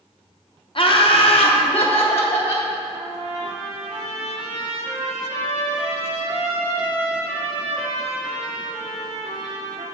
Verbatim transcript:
Ah!